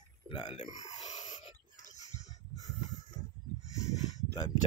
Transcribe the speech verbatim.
lalim.